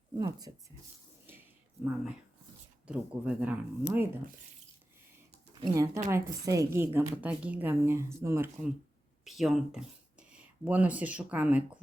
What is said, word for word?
No C C. Mamy drugу wygraną. No i добре. Ні, давайте все гіга, бо та гіга мені з номерком п'ятим. В бонусі шукаємо